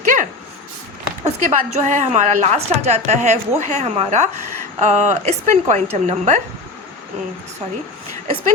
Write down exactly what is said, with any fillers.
ठीक है। उसके बाद जो है हमारा लास्ट आ जाता है वो है हमारा spin quantum number, sorry spin